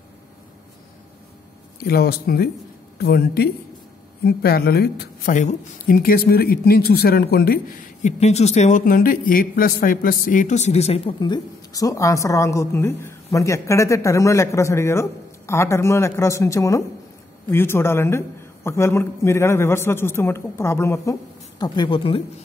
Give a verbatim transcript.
ఇలా వస్తుంది twenty in parallel with five. In case మీరు ఇటు నుంచి చూసారనుకోండి, ఇటు నుంచి చూస్తే ఏమవుతుందంటే eight plus five plus eight series అయిపోతుంది. సో ఆన్సర్ రాంగ్ అవుతుంది. మనకి ఎక్కడైతే టెర్మినల్ అక్రాస్ అడిగారో ఆ టెర్మినల్ అక్రాస్ నుంచి మనం వ్యూ చూడాలండి. ఒకవేళ మనకి మీరు కానీ రివర్స్లో చూస్తే మటుకు ప్రాబ్లం మొత్తం తప్పైపోతుంది.